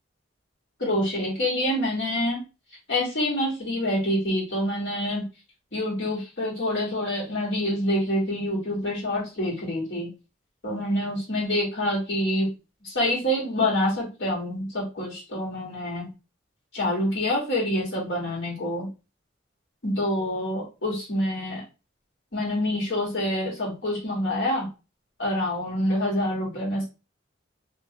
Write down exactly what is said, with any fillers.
Crochet के लिए मैंने ऐसे ही मैं फ्री बैठी थी तो मैंने यूट्यूब पे थोड़े थोड़े मैं रील्स देख रही थी, यूट्यूब पे शॉर्ट्स देख रही थी। तो मैंने उसमें देखा कि सही सही बना सकते हैं हम सब कुछ, तो मैंने चालू किया फिर ये सब बनाने को। तो उसमें मैंने मीशो से सब कुछ मंगाया। अराउंड हजार रुपए में